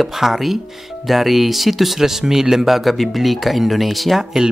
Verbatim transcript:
Setiap hari dari situs resmi Lembaga Biblika Indonesia L